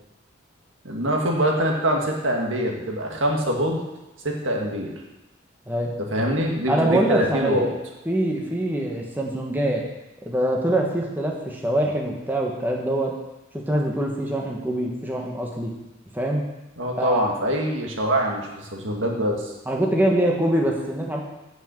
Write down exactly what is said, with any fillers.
انما في موبايلات تانية بتدعم ستة امبير، بتبقى خمسة فولت ستة امبير. ايوه انت فاهمني؟ دي انا بقول لك يعني في في السامسونجات ده طلع فيه اختلاف في الشواحن وبتاع والكلام دوت. شفت ناس بتقول في شاحن كوبي في شاحن اصلي، فاهم؟ اه طبعا في اي شواحن مش في السامسونجات بس. انا كنت جايب ليا كوبي بس الناس